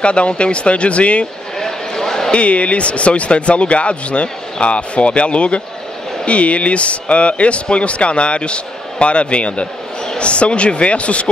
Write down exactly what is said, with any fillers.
Cada um tem um standzinho e eles são stands alugados, né? A F O B aluga e eles uh, expõem os canários para venda. São diversos